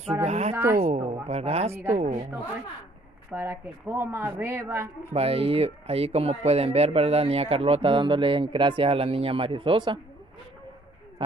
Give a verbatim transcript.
Para su gasto, gasto, para, para gasto. Gastito, pues, para que coma, beba. Va ahí, ahí como pueden ver, ¿verdad? Niña Carlota dándole gracias a la niña María Sosa.